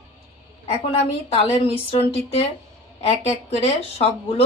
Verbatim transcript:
এখন আমি তালের মিশ্রণটিতে এক এক করে সবগুলো